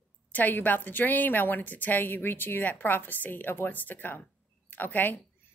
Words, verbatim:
tell you about the dream. I wanted to tell you, reach you that prophecy of what's to come. Okay?